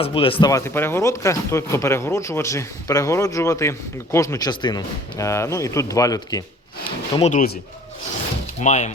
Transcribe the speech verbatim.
У нас буде ставати перегородка, тобто перегороджувачі, перегороджувати кожну частину. Ну і тут два льотки. Тому, друзі, маємо